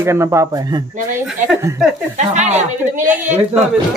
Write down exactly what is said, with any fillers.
करना पाप है।